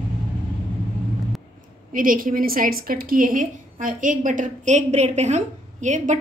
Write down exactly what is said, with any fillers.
ये देखिए मैंने साइड्स कट किए हैं। एक बटर एक ब्रेड पे हम ये बटर